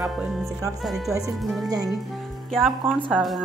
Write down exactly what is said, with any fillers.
आपको इनमें से काफ़ी सारी चॉइसेस मिल जाएंगी कि आप कौन सा